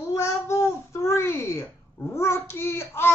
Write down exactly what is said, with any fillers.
Level three Rookie